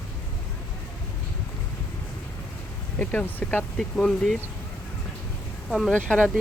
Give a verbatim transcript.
এটা হচ্ছে কার্তিক মন্দির। আমরা সারাদিন